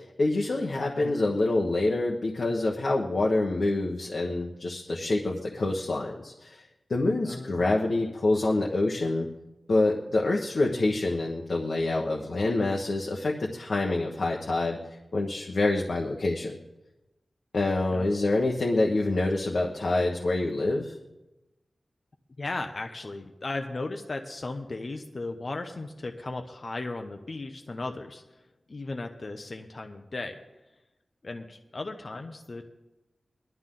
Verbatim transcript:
It usually happens a little later because of how water moves and just the shape of the coastlines. The moon's Okay. gravity pulls on the ocean, but the Earth's rotation and the layout of land masses affect the timing of high tide, which varies by location. Now, Okay. is there anything that you've noticed about tides where you live? Yeah, actually, I've noticed that some days the water seems to come up higher on the beach than others, even at the same time of day. And other times the